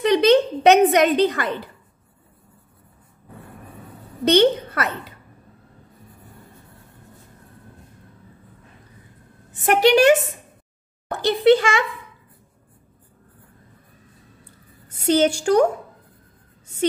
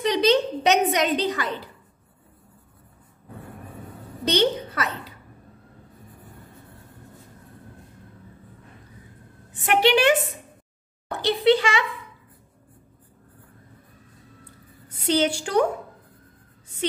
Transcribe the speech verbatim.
will be benzaldehyde. Dehyde. Second is, if we have C H two,